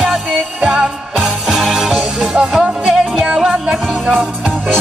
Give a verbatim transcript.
風が水を放ってやわなきの